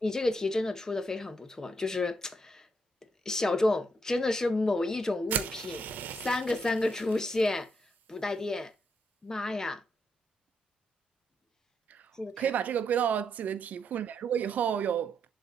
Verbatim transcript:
你这个题真的出的非常不错，就是小众，真的是某一种物品，三个三个出现，不带电，妈呀！可以把这个归到自己的题库里面。如果以后有